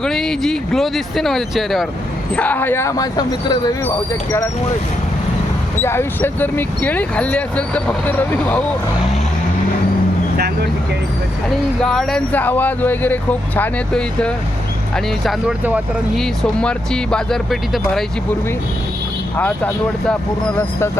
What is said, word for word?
सगळी जी ग्लो दिसते ना माझ्या चेहऱ्यावर, ह्या या माझा मित्र रवी भाऊच्या केळांमुळे. म्हणजे आयुष्यात जर मी केळी खाल्ली असेल तर फक्त रवी भाऊ. आणि गाड्यांचा आवाज वगैरे खूप छान येतो इथं. आणि चांदवडचं वातावरण, ही सोमवारची बाजारपेठ इथं भरायची पूर्वी. हा चांदवडचा पूर्ण रस्ता